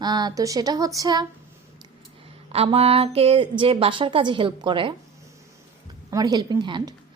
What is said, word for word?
তো সেটা হচ্ছে আমাকে যে বাসার কাজে হেল্প করে, আমার হেল্পিং হ্যান্ড,